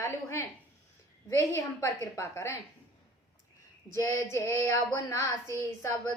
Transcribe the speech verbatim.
दयालु हैं वे ही हम पर कृपा करें। जय जय अविनाशी सब